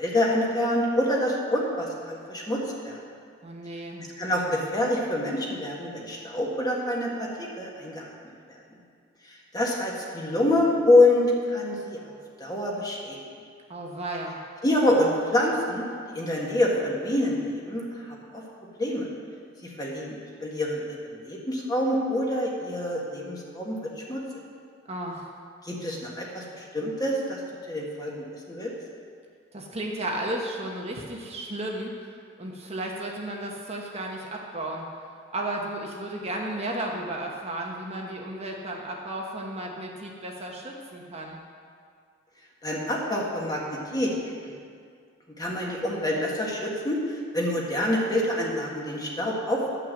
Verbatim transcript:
Wälder entfernt oder das Grundwasser verschmutzt werden. Oh nee. Es kann auch gefährlich für Menschen werden, wenn Staub oder kleine Partikel eingeatmet werden. Das reizt die Lunge und kann sie auf Dauer beschädigen. Auweia. Tiere und Pflanzen, die in der Nähe von Minen leben, haben oft Probleme. Sie verlieren, verlieren ihren Lebensraum oder ihr Lebensraum wird schmutzig. Ach, Gibt es noch etwas Bestimmtes, das du zu den Folgen wissen willst? das klingt ja alles schon richtig schlimm und vielleicht sollte man das Zeug gar nicht abbauen. Aber du, ich würde gerne mehr darüber erfahren, wie man die Umwelt beim Abbau von Magnetit besser schützen kann. Beim Abbau von Magnetit kann man die Umwelt besser schützen, wenn moderne Filteranlagen den Staub aufnehmen